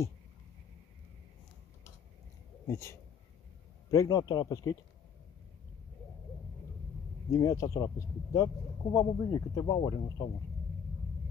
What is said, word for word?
Deci, plec noaptea la pescuit, dimineața la pescuit, dar cum v-am obișnuit, câteva ore, nu stau mult.